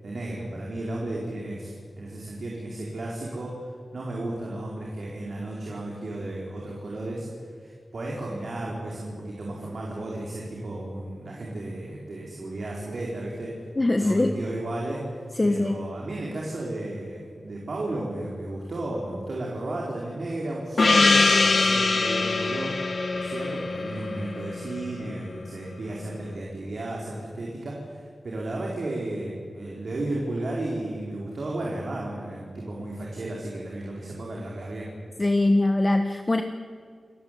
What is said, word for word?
de negro. Para mí el hombre tiene, es- en ese sentido tiene que ser clásico. No me gustan los hombres que en la noche van vestidos de otros colores. Puedes combinar, puedes ser un poquito más formal, tampoco tenés que ser tipo un agente de, de seguridad secreta, ¿viste? Todos Sí, vestidos iguales. sí, sí. Pero a mí en el caso de, de Paulo me, me gustó, me gustó la corbata también negra, un saco, se, se le color, es cierto, porque también es un evento de cine, se despliega cierta creatividad, cierta estética, pero la verdad es que eh, le doy el pulgar y me gustó, bueno, además, bueno, es un tipo muy fachero, así que también lo que se ponga le va a quedar bien. Sí, ni hablar. Bueno,